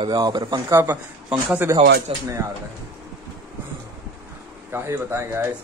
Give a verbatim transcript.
पर पंखा पंखा से भी हवा अच्छा नहीं आ रहा है, क्या ही बताएं गाइस।